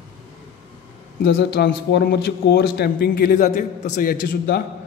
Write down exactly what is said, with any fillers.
जसं ट्रान्सफॉर्मरची core stamping केली जाते तसं याचीसुद्धा